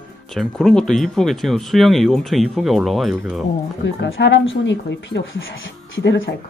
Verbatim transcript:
잼 그런 것도 이쁘게 지금 수영이 엄청 이쁘게 올라와 여기서. 어, 그러니까 사람 손이 거의 필요 없어 사실. 지대로 잘 커.